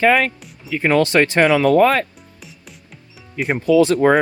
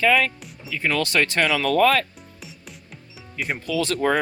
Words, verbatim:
Okay, you can also turn on the light. You can pause it wherever